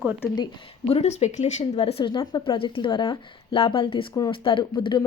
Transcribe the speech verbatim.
కోరుతుంది. గురుడు స్పెక్యులేషన్ ద్వారా సృజనాత్మక ప్రాజెక్టుల ద్వారా లాభాలు తీసుకుని వస్తారు. బుధుడు